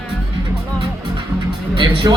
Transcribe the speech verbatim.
เอ็มเชื่อ